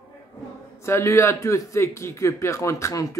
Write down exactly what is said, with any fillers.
Salut à tous, c'est Kike Pierre en train de